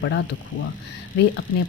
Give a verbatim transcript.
बड़ा दुख हुआ। वे अपने